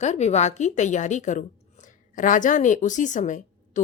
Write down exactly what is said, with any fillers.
कर विवाह की तैयारी करो। राजा ने उसी समय